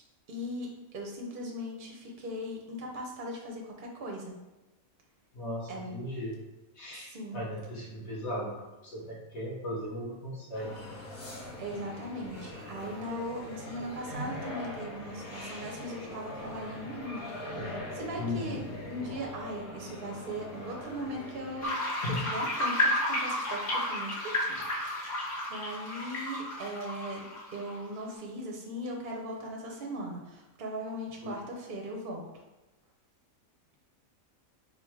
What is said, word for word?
e eu simplesmente fiquei incapacitada de fazer qualquer coisa. Nossa, É, entendi. Aí sim, deve ter sido pesado, né? Tipo, você até quer fazer, mas não consegue, né? exatamente. Aí no, na semana passada também teve uma situação dessa, mas eu estava trabalhando muito. Se bem Uhum. que um dia, ai, isso vai ser um outro momento que eu, que eu tiver um tempo pra te contar essa história, porque foi muito curtinho. E aí, é, eu não fiz assim e eu quero voltar nessa semana. Provavelmente quarta-feira eu volto.